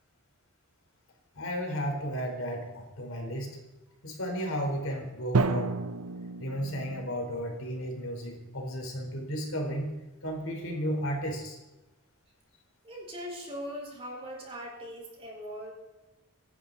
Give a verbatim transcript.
I will have to add that to my list. It's funny how we can go from reminiscing about our teenage music obsession to discovering completely new artists. It just shows how much our taste evolve.